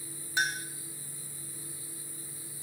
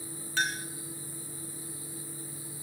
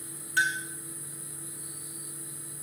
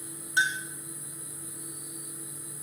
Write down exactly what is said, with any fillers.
(no speech)